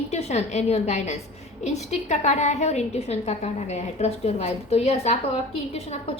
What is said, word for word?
Intuition and your guidance. Instinct का card आया है और इंट्यूशन का कार्ड आ गया है, ट्रस्ट योर वाइब। तो यस, आप आपकी इंट्यूशन आपको